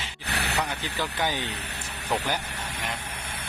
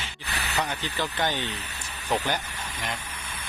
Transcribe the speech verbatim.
พระอาทิตย์ก็ใกล้ตกแล้วนะครับ